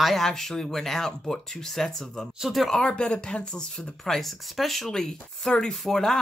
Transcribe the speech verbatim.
I actually went out and bought two sets of them. So there are better pencils for the price, especially thirty-four dollars.